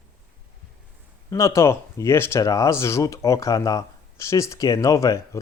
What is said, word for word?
No to jeszcze raz rzut oka na wszystkie nowe